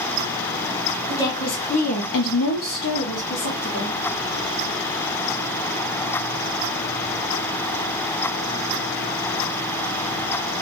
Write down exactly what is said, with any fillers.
The deck was clear, and no stir was perceptible.